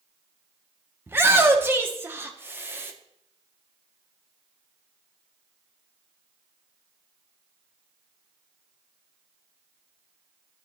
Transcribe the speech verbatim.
Oh, jeez!